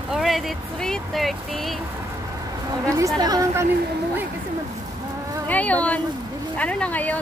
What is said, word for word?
Already three thirty. Mabilis na lang kami umuwi kasi mag... Uh, ngayon, ano na ngayon?